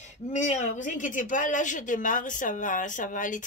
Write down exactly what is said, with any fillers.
Mais euh, vous inquiétez pas, là je démarre, ça va, ça va aller